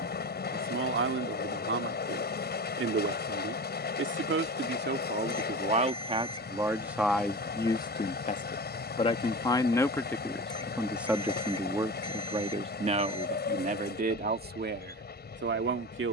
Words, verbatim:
the small island of the Bahama Cape in the West Indies, is supposed to be so called because wild cats of large size used to infest it. But I can find no particulars on the subjects in the works of writers know that you never did, I'll swear, so I won't kill